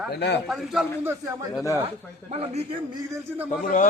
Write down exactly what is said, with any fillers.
పది నిమిషాల ముందు వచ్చి అమ్మాయి మళ్ళీ మీకేం మీకు తెలిసిందమ్మా.